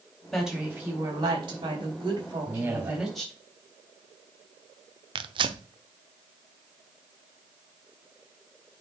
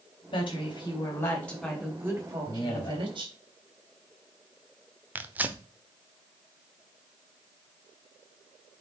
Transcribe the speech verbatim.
Better if he were liked by the good folk in the village.